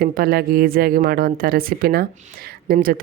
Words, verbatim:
ಸಿಂಪಲ್ಲಾಗಿ ಈಸಿಯಾಗಿ ಮಾಡುವಂಥ ರೆಸಿಪಿನ ನಿಮ್ಮ ಜೊತೆ